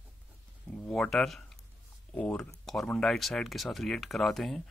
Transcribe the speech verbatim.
water और carbon dioxide के साथ रिएक्ट कराते हैं